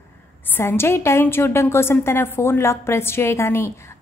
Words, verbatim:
Sanjay time చూడడం కోసం తన ఫోన్ లాక్ ప్రెస్ చేయగానే